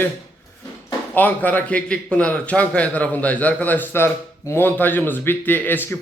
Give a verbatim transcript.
Ankara Keklikpınar Çankaya tarafındayız arkadaşlar. Montajımız bitti. Eski